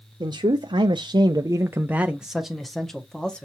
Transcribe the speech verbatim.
In truth, I am ashamed of even combating such an essential falsehood.